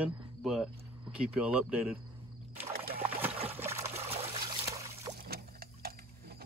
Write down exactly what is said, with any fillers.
but we'll keep you all updated.